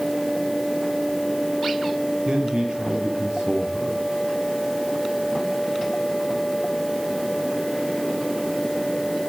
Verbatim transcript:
Genji tried to console her.